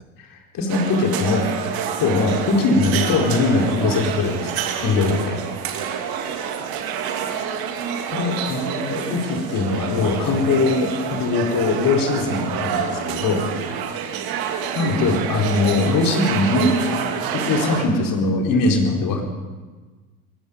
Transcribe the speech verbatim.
でその時はこうまあ大きいのとみんなが寄せてくるんです。人形が大きいっていうのは要は感情で言うとローシーズンなんですけど、なのであのローシーズンのサフィンってそのイメージなんてわかる。